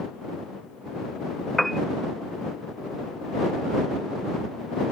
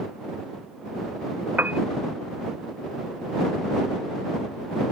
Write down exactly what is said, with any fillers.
(no speech)